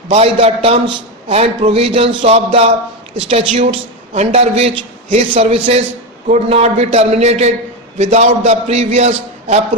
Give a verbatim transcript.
by the terms and provisions of the statutes under which his services could not be terminated without the previous approval